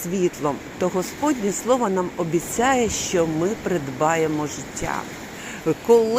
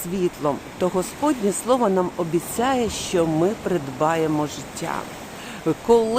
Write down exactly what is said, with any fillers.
світлом, то Господнє Слово нам обіцяє, що ми придбаємо життя. Коли